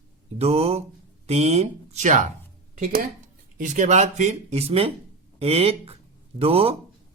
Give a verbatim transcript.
दो, तीन, चार। ठीक है, इसके बाद फिर इसमें एक, दो,